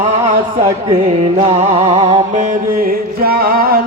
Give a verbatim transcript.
सकीना मेरी जान